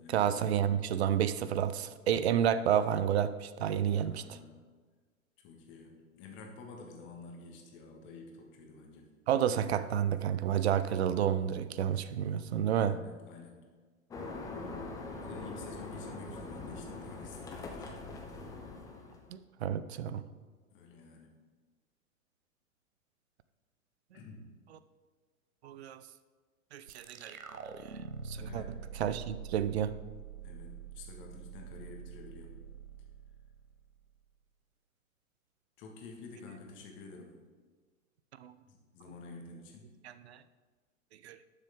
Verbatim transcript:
Galatasaray yenmiş o zaman beş sıfır altı sıfır. E, Emre Akbaba falan gol atmış. Daha yeni gelmişti. Çok iyi. Emre Akbaba da bir zamanlar geçti ya. O da iyi bir topçuydu bence. O da sakatlandı kanka. Bacağı kırıldı onun direkt yanlış bilmiyorsun değil mi? Aynen aynen. O da iyi bir sezon geçirmek zorunda işte talihsizlik. Evet ya. Öyle yani. O, o biraz Türkiye'de garip oluyor yani. Sakatlık her şeyi bitirebiliyor. Evet. Sakatlık cidden kariyeri bitirebiliyor. Çok keyifliydi kanka. Teşekkür ederim. Tamam. Zaman ayırdığın için. Kendine de görüşürüz.